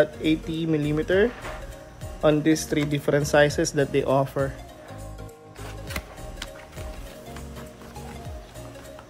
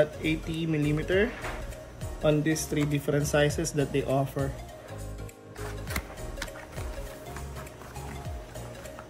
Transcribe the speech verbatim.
at eighty millimeter on these three different sizes that they offer.